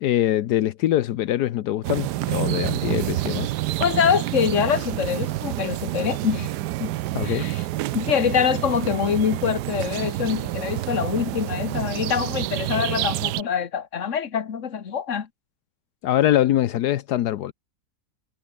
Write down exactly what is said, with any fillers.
Eh, ¿del estilo de superhéroes no te gustan? ¿O de antihéroes y demás? Pues sabes que ya los superhéroes como que los superé. Ok. Sí, ahorita no es como que muy, muy fuerte de ver. De hecho, ni siquiera he visto la última esa. Y tampoco me interesa verla tampoco, la de Capitán América. Creo que es alguna. Ahora la última que salió es Thunderbolt.